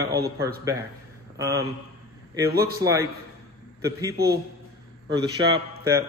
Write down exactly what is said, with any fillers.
all the parts back. Um, it looks like the people or the shop that